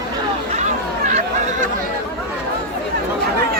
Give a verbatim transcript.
Thank you.